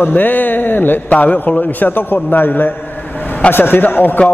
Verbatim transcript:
คนเน่เลยตายไปคนเลยอีกชาต้องคนในเลยอาชาติที่เราออก